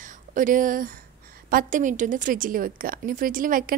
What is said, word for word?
ഒരു പത്ത് മിനിറ്റ് ഒന്ന് ഫ്രിഡ്ജിൽ വെക്കുക. ഇനി ഫ്രിഡ്ജിൽ വെക്കണ